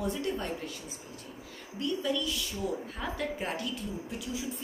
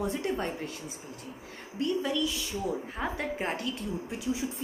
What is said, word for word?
positive vibrations भेजें. Be very sure, have that gratitude which you should feel.